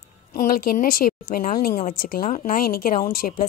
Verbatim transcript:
உங்களுக்கு என்ன ஷேப் வேணாலும் நீங்கள் வச்சுக்கலாம். நான் இன்றைக்கி ரவுண்ட் ஷேப்பில்